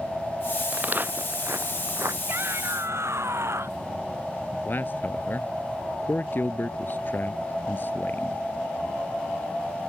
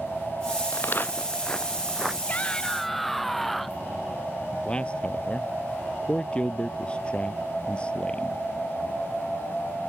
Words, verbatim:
Last, however, poor Gilbert was trapped and slain.